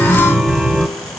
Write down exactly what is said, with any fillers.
(no speech)